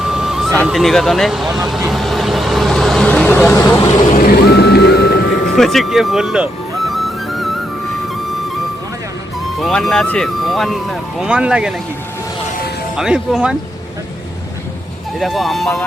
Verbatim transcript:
শান্তিনিকেতনে কে বললো প্রমাণ না আছে? প্রমাণ প্রমাণ লাগে নাকি? আমি প্রমাণ। এই দেখো আম বাগান।